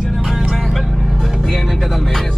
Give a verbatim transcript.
Tienen que darme eso.